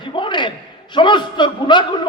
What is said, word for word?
জীবনের সমস্ত গুণাগুলো